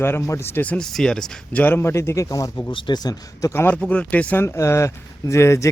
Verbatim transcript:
Jayrambati station CRS, Jayrambati থেকে Kamarpukur station. তো Kamarpukur station যে যে